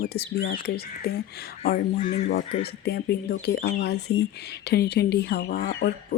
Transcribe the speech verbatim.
वो तस्बीहात कर सकते हैं और मॉर्निंग वॉक कर सकते हैं। परिंदों की आवाज़ें, ठंडी ठंडी हवा और